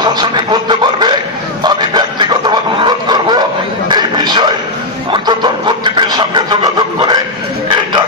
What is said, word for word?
প্রশাসনিক বলতে পারবে। আমি ব্যক্তিগতভাবে অনুরোধ করব এই বিষয়ে ঊর্ধ্বতন কর্তৃপক্ষের সঙ্গে যোগাযোগ করে এটা